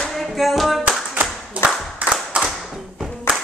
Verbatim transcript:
calor.